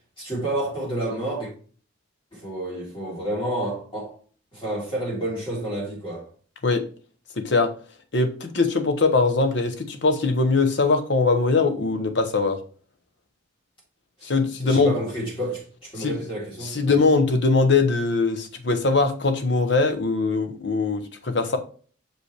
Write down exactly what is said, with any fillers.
Si tu veux pas avoir peur de la mort, il faut, il faut vraiment en- enfin, faire les bonnes choses dans la vie, quoi. Oui, c'est clair. Et petite question pour toi, par exemple, est-ce que tu penses qu'il vaut mieux savoir quand on va mourir ou ne pas savoir? Si, si J'ai pas demain, compris, tu peux, tu, tu peux me si, répéter la question? si demain on te demandait de si tu pouvais savoir quand tu mourrais ou, ou tu préfères ça?